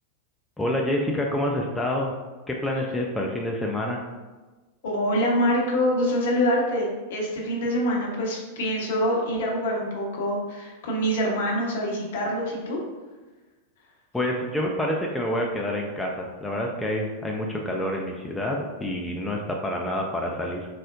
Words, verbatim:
Hola Jessica, ¿cómo has estado? ¿Qué planes tienes para el fin de semana? Hola Marco, gusto en saludarte. Este fin de semana pues pienso ir a jugar un poco con mis hermanos, a visitarlos. ¿Y tú? Pues yo me parece que me voy a quedar en casa. La verdad es que hay, hay mucho calor en mi ciudad y no está para nada para salir.